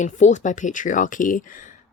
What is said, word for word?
enforced by patriarchy,